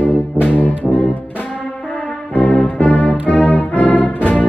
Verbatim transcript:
(no speech)